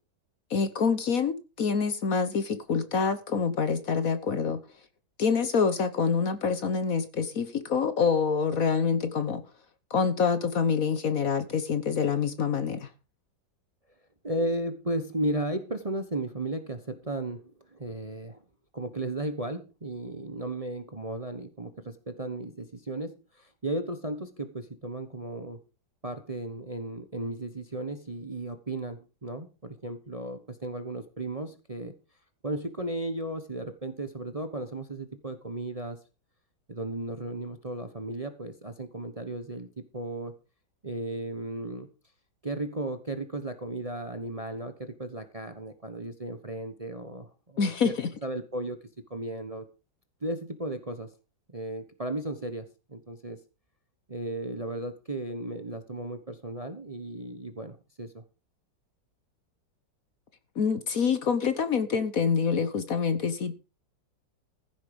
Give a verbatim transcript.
Eh, ¿con quién tienes más dificultad como para estar de acuerdo? ¿Tienes, o sea, con una persona en específico o realmente como con toda tu familia en general te sientes de la misma manera? Eh, pues mira, hay personas en mi familia que aceptan, eh, como que les da igual y no me incomodan y como que respetan mis decisiones. Y hay otros tantos que pues sí toman como parte en, en, en mis decisiones y, y opinan, ¿no? Por ejemplo, pues tengo algunos primos que cuando estoy con ellos y de repente, sobre todo cuando hacemos ese tipo de comidas, eh, donde nos reunimos toda la familia, pues hacen comentarios del tipo... em, Qué rico qué rico es la comida animal, ¿no? Qué rico es la carne cuando yo estoy enfrente, o o qué rico sabe el pollo que estoy comiendo. De ese tipo de cosas, eh, que para mí son serias. Entonces, eh, la verdad que me las tomo muy personal y y bueno, es eso. Mm, sí, completamente entendible, justamente, si